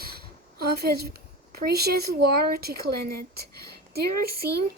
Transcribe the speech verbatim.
of his precious water to cleanse it. There seemed